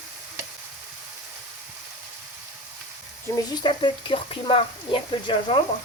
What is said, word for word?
Je mets juste un peu de curcuma et un peu de gingembre.